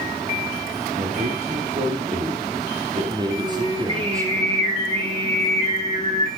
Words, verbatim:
And eighteen forty-eight, it made its appearance.